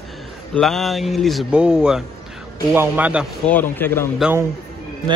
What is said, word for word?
Lá em Lisboa, o Almada Fórum, que é grandão, né?